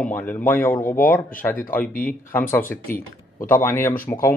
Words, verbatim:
للمية والغبار بشهادة اي بي خمسة وستين، وطبعا هي مش مقاومة